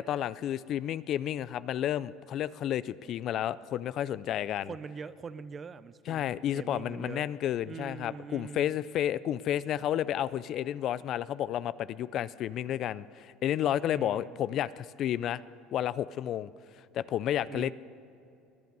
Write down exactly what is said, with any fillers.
ตอนหลังคือสตรีมมิ่งเกมมิ่งอะครับมันเริ่มเขาเรียกเขาเลยจุดพีคมาแล้วคนไม่ค่อยสนใจกันคนมันเยอะคนมันเยอะอ่ะมันใช่อีสปอร์ตมันมันแน่นเกินใช่ครับกลุ่มเฟสเฟสกลุ่มเฟสเนี่ยเขาเลยไปเอาคนชื่อเอเดนรอสมาแล้วเขาบอกเรามาปฏิยุกต์การสตรีมมิ่งด้วยกันเอเดนรอสก็เลยบอกผมอยากสตรีมนะวันละหกชั่วโมงแต่ผมไม่อยากเล่น